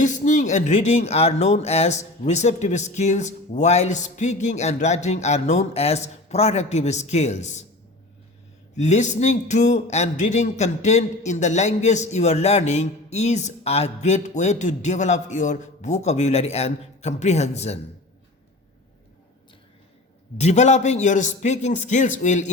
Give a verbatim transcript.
Listening and reading are known as receptive skills, while speaking and writing are known as productive skills. Listening to and reading content in the language you are learning is a great way to develop your vocabulary and comprehension. Developing your speaking skills will